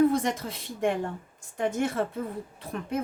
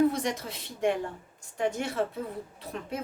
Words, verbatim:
vous être fidèle, c'est-à-dire peut vous tromper,